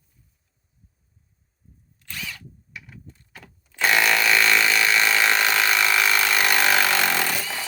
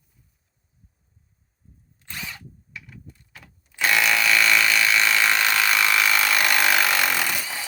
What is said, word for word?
(no speech)